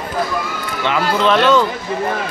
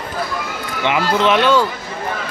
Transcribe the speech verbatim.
रामपुर वालों